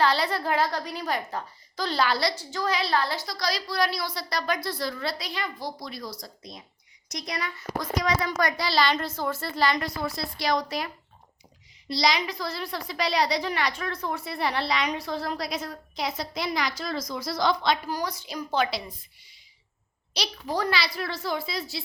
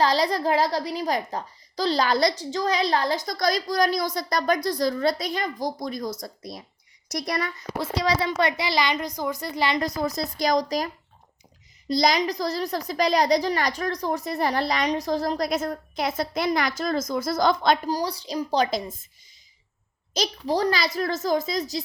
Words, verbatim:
लालच है घड़ा कभी नहीं भरता। तो लालच जो है, लालच तो कभी पूरा नहीं हो सकता, बट जो ज़रूरतें हैं वो पूरी हो सकती हैं, ठीक है ना। उसके बाद हम पढ़ते हैं लैंड रिसोर्सेज। लैंड रिसोर्सेज क्या होते हैं? लैंड रिसोर्सेज में सबसे पहले आता है जो नेचुरल रिसोर्सेज है ना, लैंड रिसोर्सेज हम कैसे कह सकते हैं, natural resources of utmost importance. एक वो नेचुरल रिसोर्सेज जिस